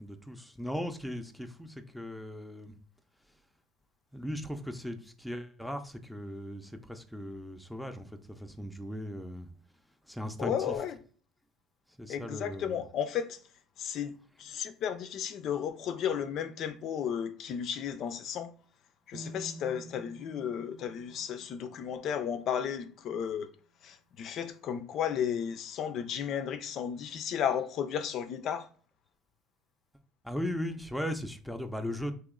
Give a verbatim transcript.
De tous. Non, ce qui est, ce qui est fou, c'est que lui, je trouve que c'est ce qui est rare, c'est que c'est presque sauvage en fait, sa façon de jouer. euh, c'est Ouais, instinctif. ouais, ouais. C'est ça le. Exactement. En fait, c'est super difficile de reproduire le même tempo euh, qu'il utilise dans ses sons. Je sais pas si tu avais vu, euh, t'avais vu ce, ce documentaire où on parlait que, euh, du fait comme quoi les sons de Jimi Hendrix sont difficiles à reproduire sur guitare. Ah oui, oui, ouais, c'est super dur. Bah, le jeu